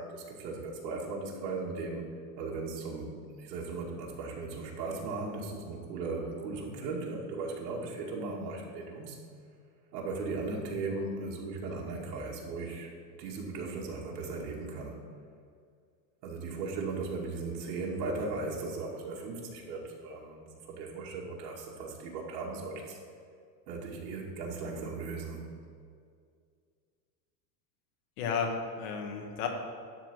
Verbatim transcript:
Es gibt vielleicht sogar zwei Freundeskreise, mit denen, also wenn es zum, ich sage jetzt nur als Beispiel zum Spaß machen, das ist ein, cooler, ein cooles Umfeld. Ja. Du weißt genau, was Väter machen, mache ich mit den Jungs. Aber für die anderen Themen suche ich mir einen anderen Kreis, wo ich diese Bedürfnisse einfach besser leben kann. Also die Vorstellung, dass man mit diesen zehn weiterreist, dass man fünfzig wird, von der Vorstellung, dass was du überhaupt haben solltest, dich eh ganz langsam lösen. Ja, ähm, da